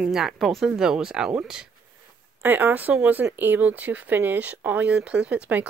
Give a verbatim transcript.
knock both of those out. I also wasn't able to finish all Young Misfits by